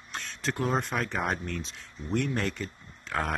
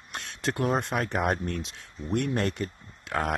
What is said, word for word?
To glorify God means we make it uh,